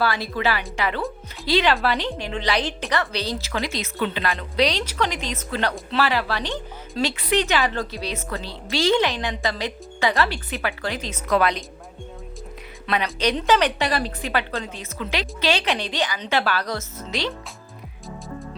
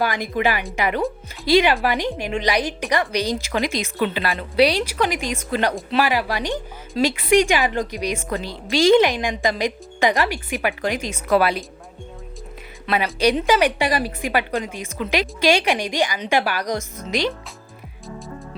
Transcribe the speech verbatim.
అని కూడా అంటారు. ఈ రవ్వని నేను లైట్గా వేయించుకొని తీసుకుంటున్నాను. వేయించుకొని తీసుకున్న ఉప్మా రవ్వని మిక్సీ జార్లోకి వేసుకొని వీలైనంత మెత్తగా మిక్సీ పట్టుకొని తీసుకోవాలి. మనం ఎంత మెత్తగా మిక్సీ పట్టుకొని తీసుకుంటే కేక్ అనేది అంత బాగా వస్తుంది.